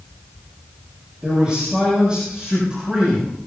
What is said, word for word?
There was silence supreme